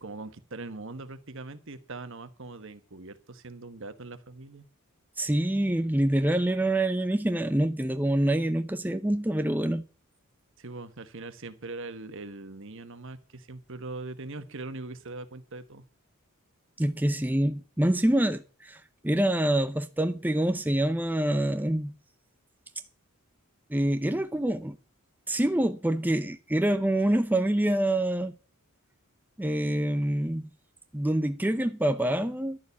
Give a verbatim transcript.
como conquistar el mundo prácticamente y estaba nomás como de encubierto siendo un gato en la familia. Sí, literal era una alienígena. No entiendo cómo nadie nunca se dio cuenta, pero bueno. Sí, pues al final siempre era el, el niño nomás que siempre lo detenía porque era el único que se daba cuenta de todo. Es que sí. Más encima era bastante, ¿cómo se llama? Eh, era como. Sí, po, porque era como una familia. eh, donde creo que el papá